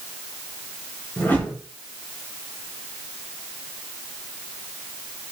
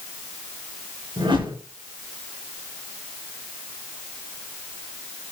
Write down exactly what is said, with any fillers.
(no speech)